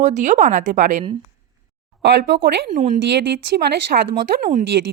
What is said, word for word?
দিয়েও বানাতে পারেন। অল্প করে নুন দিয়ে দিচ্ছি, মানে স্বাদ মতো নুন দিয়ে দিচ্ছি।